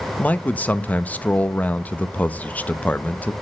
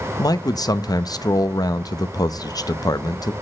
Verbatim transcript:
Mike would sometimes stroll round to the postage department to